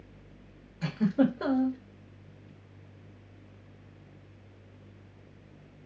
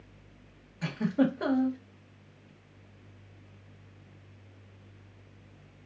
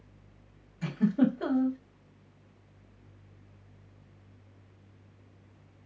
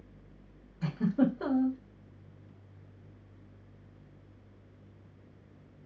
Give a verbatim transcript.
(no speech)